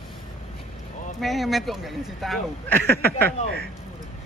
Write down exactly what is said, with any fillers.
Memet kok nggak ngasih tahu.